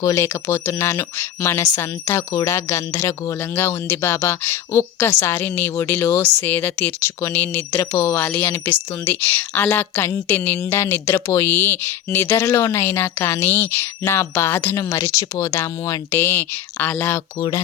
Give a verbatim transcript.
తట్టుకోలేకపోతున్నాను. మనసంతా కూడా గందరగోళంగా ఉంది బాబా. ఒక్కసారి నీ ఒడిలో సేద తీర్చుకొని నిద్రపోవాలి అనిపిస్తుంది. అలా కంటి నిండా నిద్రపోయి నిద్రలోనైనా కానీ నా బాధను మరిచిపోదాము అంటే అలా కూడా